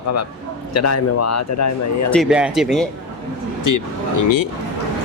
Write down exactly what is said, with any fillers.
ก็แบบจะได้ไหมวะจะได้ไหมจีบยังไงจีบอย่างนี้จีบอย่างนี้